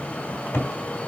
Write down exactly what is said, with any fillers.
(no speech)